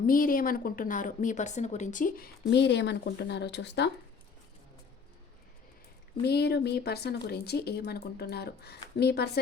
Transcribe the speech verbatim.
మీరేమనుకుంటున్నారు, మీ పర్సన్ గురించి మీరేమనుకుంటున్నారో చూస్తాం. మీరు మీ పర్సన్ గురించి ఏమనుకుంటున్నారు. మీ పర్సన్